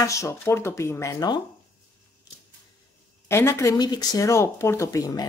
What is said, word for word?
άσο πορτοποιημένο, ένα κρεμμύδι ξερό πορτοποιημένο,